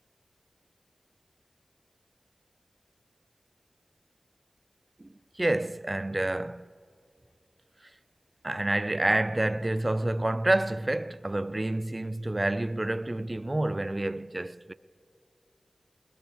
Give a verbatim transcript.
Yes, and uh, and I'd add that there's also a contrast effect. Our brain seems to value productivity more when we have just